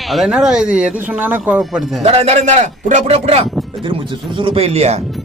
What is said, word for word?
அட என்னடா இது எது சொன்னானே கோவப்படுது. புடா புடா புடா திரும்ப சுறுசுறுப்பே இல்லையா?